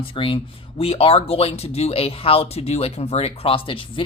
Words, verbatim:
screen. We are going to do a how to do a converted cross stitch video